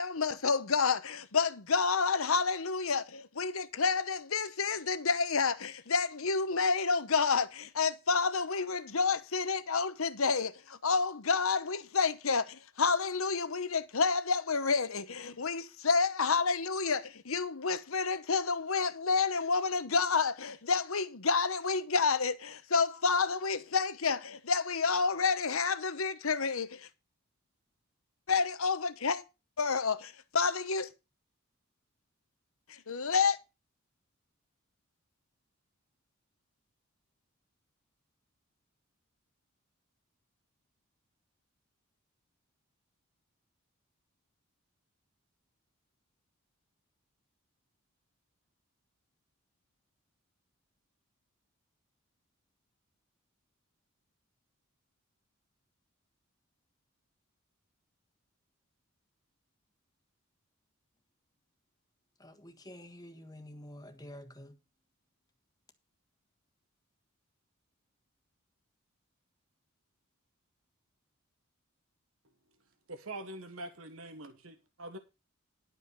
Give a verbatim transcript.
us, oh God. But God, hallelujah, we declare that this is the day uh, that you made, oh God. And Father, we rejoice in it on today. Oh God, we thank you. Hallelujah. We declare that we're ready. We said, hallelujah, you whispered into the wind, man and woman of God, that we got it, we got it. So Father, we thank you that we already have the victory. Already overcame the world. Father, you let Uh, we can't hear you anymore, Aderica. But Father, in the immaculate name of Jesus, Father,